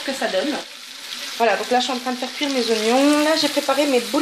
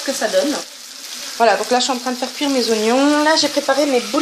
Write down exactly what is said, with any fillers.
que ça donne. Voilà, donc là je suis en train de faire cuire mes oignons. Là j'ai préparé mes boules